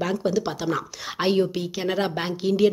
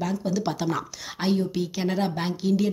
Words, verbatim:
bank வந்து பார்த்தோம்னா IOB, Canara bank, Indian